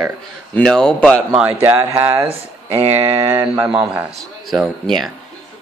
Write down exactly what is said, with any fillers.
No, but my dad has, and my mom has. So, yeah.